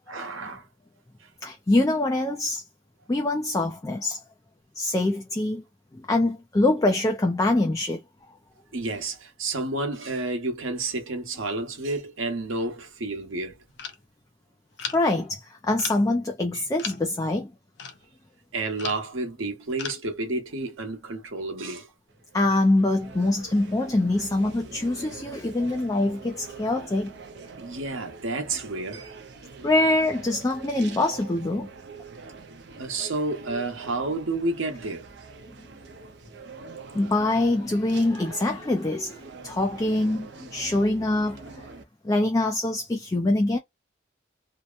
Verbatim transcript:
You know what else? We want softness, safety, and low pressure companionship. Yes, someone uh, you can sit in silence with and not feel weird. Right, and someone to exist beside. And laugh with deeply, stupidity, uncontrollably. And but most importantly, someone who chooses you even when life gets chaotic. Yeah, that's rare. Rare does not mean impossible though. Uh, so, uh, how do we get there? By doing exactly this, talking, showing up, letting ourselves be human again.